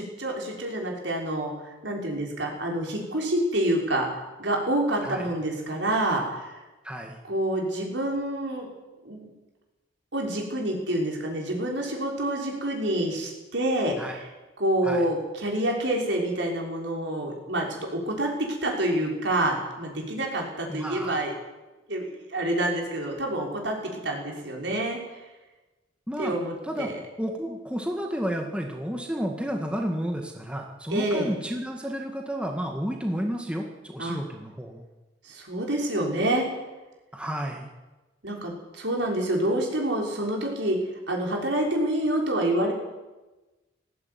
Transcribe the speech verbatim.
出張出張じゃなくて、あのなんていうんですか、あの引っ越しっていうかが多かったはい。もんですから、はい。こう自分を軸にっていうんですかね、自分の仕事を軸にして、はい。はい。こうキャリア形成みたいなものを、まあ、ちょっと怠ってきたというか、まあ、できなかったと言えば、まあ、えあれなんですけど、多分怠ってきたんですよねってまあ、思っただ、て。おこ子育てはやっぱりどうしても手がかかるものですから、その間ええ。中断される方は、まあ、多いと思いますよ、お仕事あ、の方も。そうですよね。はい。なんかそうなんですよ。どうしてもその時、あの働いてもいいよとは言われ